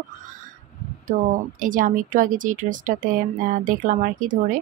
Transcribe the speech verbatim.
তো এই যে আমি একটু আগে যে ড্রেসটাতে দেখলাম আর কি ধরে,